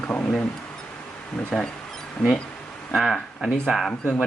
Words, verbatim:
ของเล่นไม่ใช่อันนี้อ่าอันที่สามเครื่อง